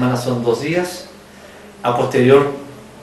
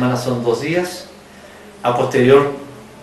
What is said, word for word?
Son dos días. A posterior